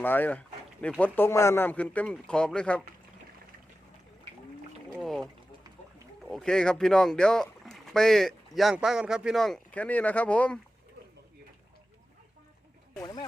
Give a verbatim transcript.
หลายนะนี่ฝนตกมาน้ำขึ้นเต็มขอบเลยครับโอ้โอเคครับพี่น้องเดี๋ยวไปย่างปลาก่อนครับพี่น้องแค่นี้นะครับผม